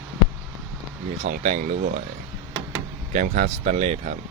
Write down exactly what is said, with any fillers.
มีของแต่งด้วยแก้มคาดสแตนเลสครับ